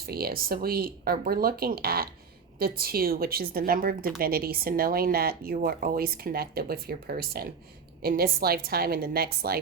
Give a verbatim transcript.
for you. So we are we're looking at the two, which is the number of divinity. So knowing that you are always connected with your person in this lifetime, in the next life.